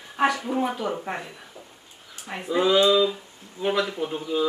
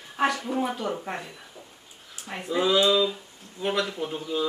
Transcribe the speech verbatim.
Așa, următorul, care era? Mai este? Uh, vorba de produs. Uh,